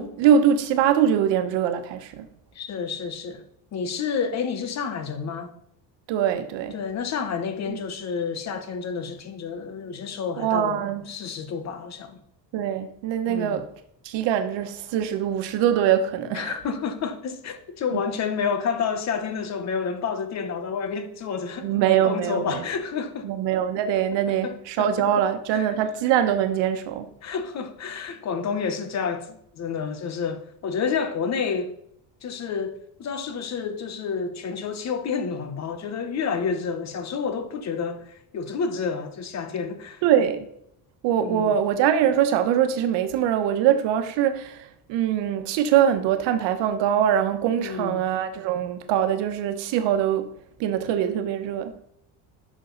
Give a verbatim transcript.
六度七八度就有点热了，开始。是是是，你是哎你是上海人吗？对对对，那上海那边就是夏天真的是挺热的，有些时候还到四十度吧，好像。对，那那个体感是四十度、五十度都有可能。就完全没有看到夏天的时候没有人抱着电脑在外面坐着没有工作吧？我没有，那得那得烧焦了，真的，它鸡蛋都很煎熟。广东也是这样子，真的就是我觉得现在国内就是不知道是不是就是全球气候变暖吧，我觉得越来越热了。小时候我都不觉得有这么热啊，就夏天。对，我我我家里人说小的时候其实没这么热，我觉得主要是。嗯，汽车很多，碳排放高啊，然后工厂啊、嗯、这种搞的就是气候都变得特别特别热。